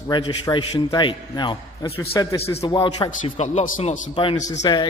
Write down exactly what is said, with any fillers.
registration date. Now, as we've said, this is the Wild Track, so you've got lots and lots of bonuses there,